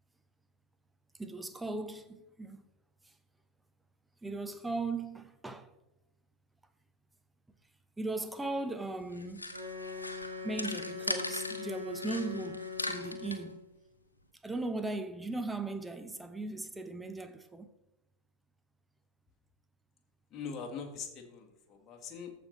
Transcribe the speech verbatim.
It was called. Yeah, it was called. It was called um, manger because there was no room in the inn. I don't know whether you, you know how manger is. Have you visited a manger before? No, I've not visited one before, but I've seen